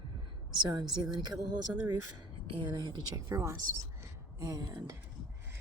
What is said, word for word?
So I'm sealing a couple holes on the roof, and I had to check for wasps, and